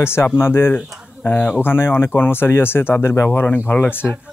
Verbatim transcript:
লাগছে আপনাদের ওখানে অনেক কর্মচারী আছে, তাদের ব্যবহার অনেক ভালো লাগছে।